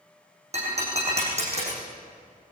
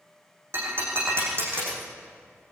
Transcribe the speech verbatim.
(no speech)